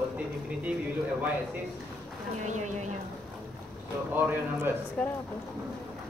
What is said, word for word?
Positive infinity, we will look at y-axis. Ya, ya, ya, ya. So all real numbers. Sekarang apa?